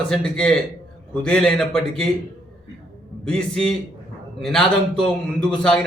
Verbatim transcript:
పర్సెంట్కే కుదేలైనప్పటికీ BC నినాదంతో ముందుకు సాగిన